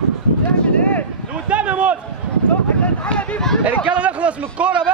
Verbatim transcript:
تعمل ايه؟ لقدام يا موسى. الرجاله نخلص من الكوره بقى.